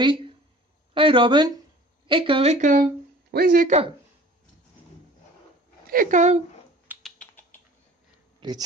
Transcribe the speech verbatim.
Hey Robin, Echo, Echo, where's Echo? Echo. Let's